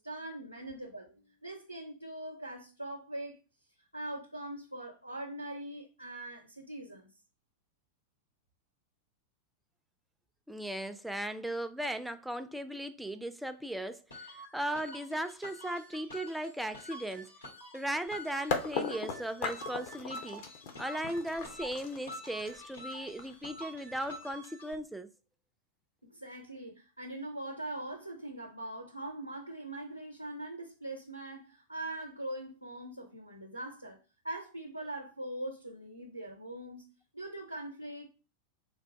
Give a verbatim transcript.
turned manageable, risk into catastrophic outcomes for ordinary uh, citizens. Yes, and uh, when accountability disappears, uh, disasters are treated like accidents rather than failures of responsibility, allowing the same mistakes to be repeated without consequences. Exactly. And you know what? I also think about how migra- migration and displacement are growing forms of human disaster as people are forced to leave their homes due to conflict